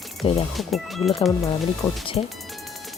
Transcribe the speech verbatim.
তো দেখো কুকুরগুলো কেমন মারামারি করছে।